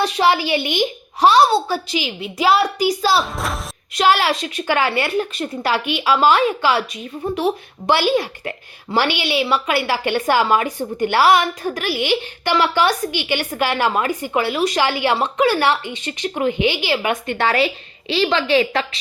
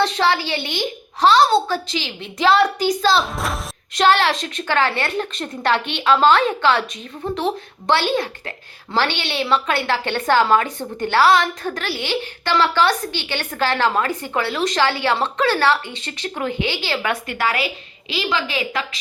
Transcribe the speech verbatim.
ಶಾಲೆಯಲ್ಲಿ ಹಾವು ಕಚ್ಚಿ ವಿದ್ಯಾರ್ಥಿ ಸಾವು. ಶಾಲಾ ಶಿಕ್ಷಕರ ನಿರ್ಲಕ್ಷ್ಯದಿಂದಾಗಿ ಅಮಾಯಕ ಜೀವವೊಂದು ಬಲಿಯಾಗಿದೆ. ಮನೆಯಲ್ಲೇ ಮಕ್ಕಳಿಂದ ಕೆಲಸ ಮಾಡಿಸುವುದಿಲ್ಲ, ಅಂಥದ್ರಲ್ಲಿ ತಮ್ಮ ಖಾಸಗಿ ಕೆಲಸಗಳನ್ನ ಮಾಡಿಸಿಕೊಳ್ಳಲು ಶಾಲೆಯ ಮಕ್ಕಳನ್ನ ಈ ಶಿಕ್ಷಕರು ಹೇಗೆ ಬಳಸ್ತಿದ್ದಾರೆ, ಈ ಬಗ್ಗೆ ತಕ್ಷಣ